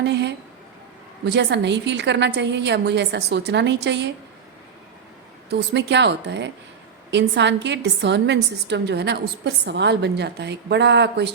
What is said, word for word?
है, मुझे ऐसा नहीं फील करना चाहिए या मुझे ऐसा सोचना नहीं चाहिए। तो उसमें क्या होता है, इंसान के डिसर्नमेंट सिस्टम जो है ना उस पर सवाल बन जाता है, एक बड़ा क्वेश्चन